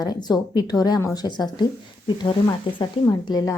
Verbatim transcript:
जो पिठोरे अमावस्येसाठी पिठोरे मातेसाठी म्हटलेला